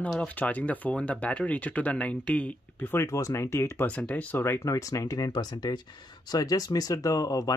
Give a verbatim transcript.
Hour of charging the phone, the battery reached to the ninety, before it was ninety-eight percent, so right now it's ninety-nine percent. So I just missed the uh, one